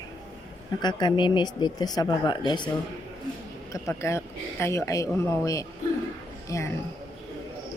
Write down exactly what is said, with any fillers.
Nakakamimis dito sa baba guys. So kapag tayo ay umuwi, yan,